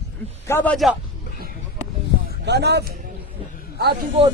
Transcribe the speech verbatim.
kabaja kanaaf ati